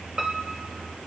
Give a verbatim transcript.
(no speech)